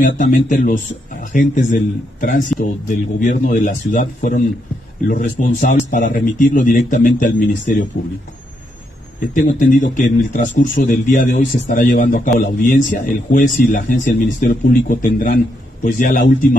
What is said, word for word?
Inmediatamente los agentes del tránsito del gobierno de la ciudad fueron los responsables para remitirlo directamente al Ministerio Público. Eh, tengo entendido que en el transcurso del día de hoy se estará llevando a cabo la audiencia. El juez y la agencia del Ministerio Público tendrán pues ya la última